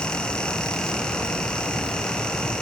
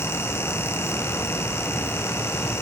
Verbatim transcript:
(no speech)